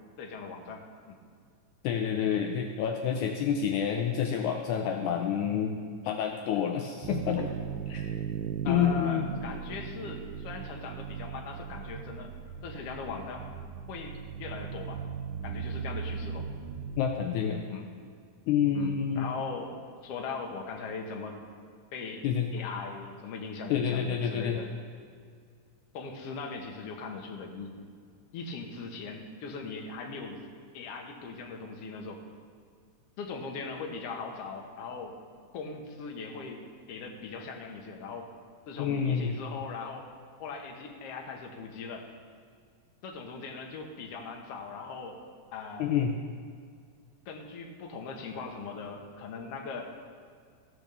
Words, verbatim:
对这样的网站。嗯，对对对，而而且近几年这些网站还蛮还蛮多的。呃，感觉是虽然成长的比较慢，但是感觉真的这些这样的网站会越来越多吧，感觉就是这样的趋势咯。那肯定的。嗯嗯，然嗯，后说到我刚才怎么被 对对 A I 什么影响影响对对对对之类的，对对对。公司那边其实就看得出了，你疫情之前就是你还没有 A I 一堆这样的东西的时候，这种中间人会比较好找，然后工资也会给的比较像样一些。然后自从疫情之嗯，后，然后后来 A G A I 开始普及了，这种中间人就比较难找。然后呃，嗯嗯根据不同的情况什么的，可能那个